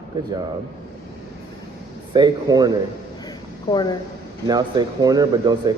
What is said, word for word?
Good job. Say corner. Corner. Now say corner, but don't say